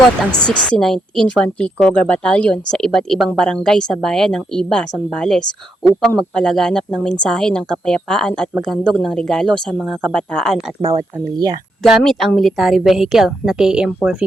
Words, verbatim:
ang sixty-ninth Infantry Cougar Battalion sa iba't ibang barangay sa bayan ng Iba, Zambales upang magpalaganap ng mensahe ng kapayapaan at maghandog ng regalo sa mga kabataan at bawat pamilya. Gamit ang military vehicle na K M four fifty